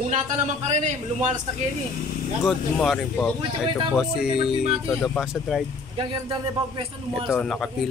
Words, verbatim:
Unata naman ka rin eh, lumalas na kayo eh. Good morning po. Ito po si Todo Pasad Ride. Ito nakapila.